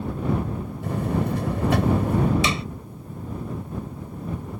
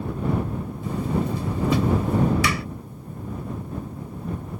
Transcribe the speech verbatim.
(no speech)